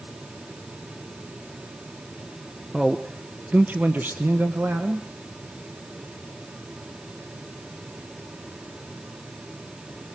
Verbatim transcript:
Oh, don't you understand, Uncle Adam?